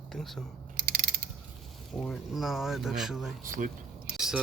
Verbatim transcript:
I think so. Or, no, it actually... Sleep. So